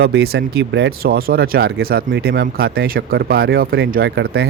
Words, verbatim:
बेसन की bread sauce और अचार के साथ। मीठे में हम खाते हैं शक्करपारे और फिर एंजॉय करते हैं